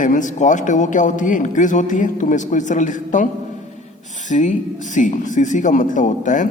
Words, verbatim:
Means cost है वो क्या होती है, इंक्रीज होती है। तो मैं इसको इस तरह लिख सकता हूँ सी सी सी सी का मतलब होता है